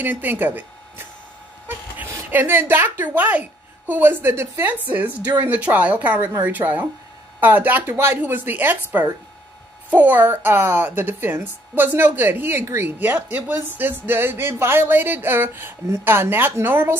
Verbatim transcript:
didn't think of it. And then Doctor White, who was the defense's during the trial, Conrad Murray trial, uh, Doctor White, who was the expert for uh, the defense, was no good. He agreed. Yep, it was. It's, it violated uh, uh, not normal